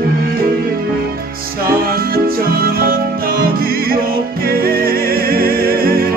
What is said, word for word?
산처럼 더 기롭게